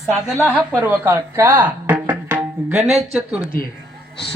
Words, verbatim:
साधला हा पर्व काळ का गणेश चतुर्थी